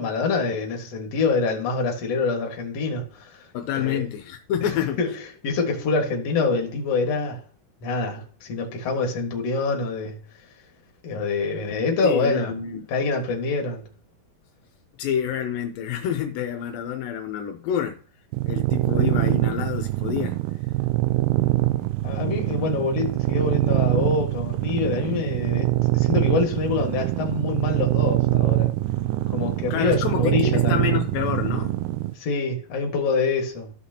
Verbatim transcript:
Maradona en ese sentido era el más brasilero de los argentinos. Eh, Totalmente. y eso que fue el argentino, el tipo era nada. Si nos quejamos de Centurión o de, o de Benedetto, Sí, bueno, realmente. que alguien aprendieron. Sí, realmente, realmente Maradona era una locura. El tipo iba inhalado si podía. A mí, bueno, volviendo, sigue volviendo a Boca o River, a mí me siento que igual es una época donde están muy mal los dos ahora. Como que Claro, River es ya como no que quién brilla está tanto. menos peor, ¿no? Sí, hay un poco de eso.